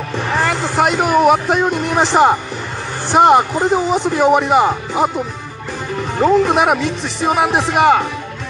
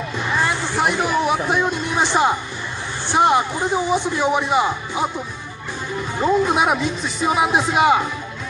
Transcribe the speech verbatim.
えーっとサイドを終わったように見えました。さあこれでお遊びは終わりだ。あとロングならみっつ必要なんですが、